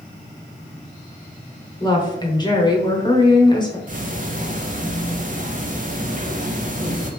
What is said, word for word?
Luff and Jerry were hurrying as